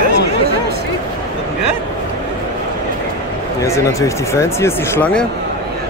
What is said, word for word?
Hier sind natürlich die Fans. Hier ist die Schlange.